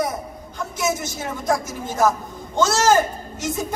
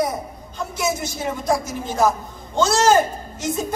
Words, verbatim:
함께해 주시기를 부탁드립니다. 오늘 이 집회